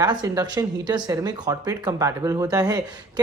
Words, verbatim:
Gas induction heater ceramic hotplate compatible होता है।